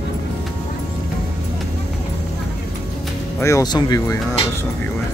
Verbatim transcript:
भाई awesome view है यार, ऑसम व्यू है।